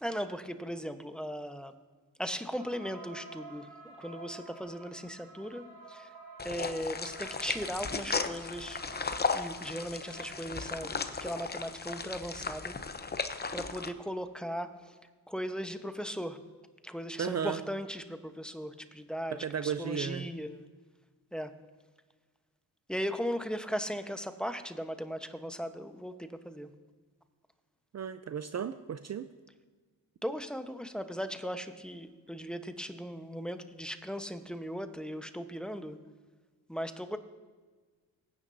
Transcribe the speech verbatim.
Ah, não, porque, por exemplo, a... acho que complementa o estudo. Quando você está fazendo a licenciatura, é... você tem que tirar algumas coisas, e geralmente essas coisas são aquela matemática ultra avançada, para poder colocar coisas de professor, coisas que uhum. são importantes para professor, tipo didática, psicologia. Né? É. E aí, como eu não queria ficar sem essa parte da matemática avançada, eu voltei para fazer. Ah, tá gostando? Curtindo? Tô gostando, tô gostando. Apesar de que eu acho que eu devia ter tido um momento de descanso entre uma e outra, e eu estou pirando, mas tô,